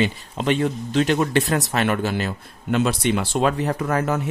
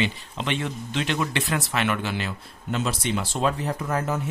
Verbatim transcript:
अब यो दुईटाको difference find out गर्ने हो नम्बर सी मा. So what we have to write down